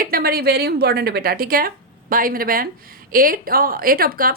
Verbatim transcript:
Eight number ये very important है बेटा, ठीक है भाई मेरे बहन। Eight eight of cup